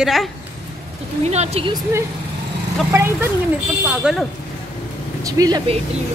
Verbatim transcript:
तेरा है तो तू ही नाचेगी उसमें। कपड़ा ही तो नहीं है मेरे पास, पागल हो। कुछ भी लपेट लियो।